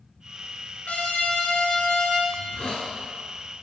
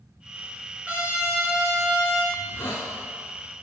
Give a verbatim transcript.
(no speech)